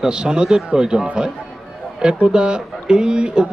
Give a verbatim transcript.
সনদের প্রয়োজন হয় একদা এই